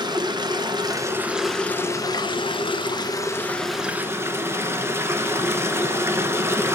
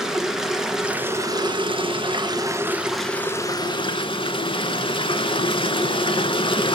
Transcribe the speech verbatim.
(no speech)